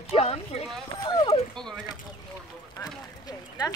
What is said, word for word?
Jump. Oh, hold on, I got one more. That's